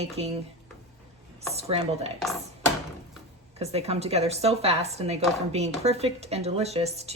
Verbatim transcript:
making scrambled eggs because they come together so fast and they go from being perfect and delicious to